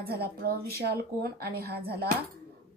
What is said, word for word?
झाला प्र विशाल कोण आणि हा झाला